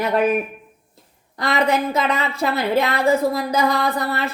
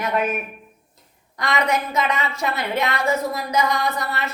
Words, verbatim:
ആർതൻ കടാക്ഷമനുരാഗ സുമന്ദഹാസമാ